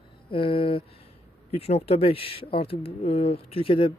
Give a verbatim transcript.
üç nokta beş artık Türkiye'de